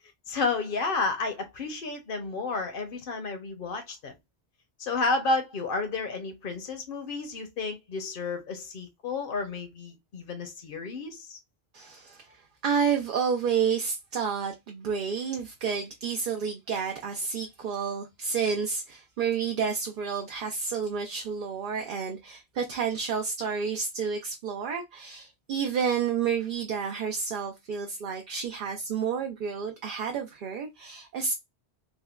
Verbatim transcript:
So yeah, I appreciate them more every time I rewatch them. So how about you? Are there any princess movies you think deserve a sequel or maybe even a series? I've always thought Brave could easily get a sequel since Merida's world has so much lore and potential stories to explore. Even Merida herself feels like she has more growth ahead of her,